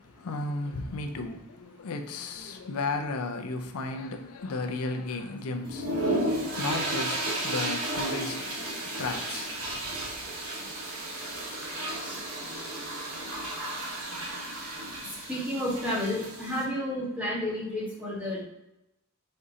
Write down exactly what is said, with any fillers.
Um, me too. It's where uh, you find the real game gems, not just the tourist traps. Speaking of travel, have you planned any trips for the